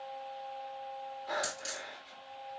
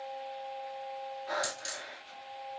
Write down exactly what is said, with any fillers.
(no speech)